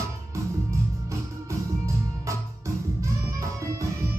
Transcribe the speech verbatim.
(no speech)